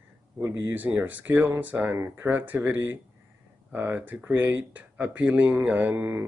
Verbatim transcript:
You will be using your skills and creativity uh, to create appealing and